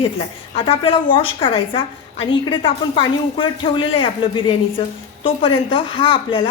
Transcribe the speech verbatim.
घेतलाय. आता आपल्याला वॉश करायचा आणि इकडे तर आपण पाणी उकळत ठेवलेलं आहे आपलं बिर्याणीचं. तोपर्यंत हा आपल्याला